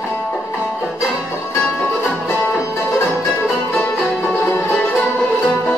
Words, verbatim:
(no speech)